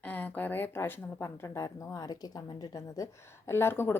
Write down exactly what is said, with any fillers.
കുറേ പ്രാവശ്യം നമ്മൾ പറഞ്ഞിട്ടുണ്ടായിരുന്നു ആരൊക്കെ കമൻറ്റ് ഇടുന്നത്. എല്ലാവർക്കും കൊടുക്കാൻ